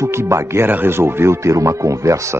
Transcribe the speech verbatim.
que Bagheera resolveu ter uma conversa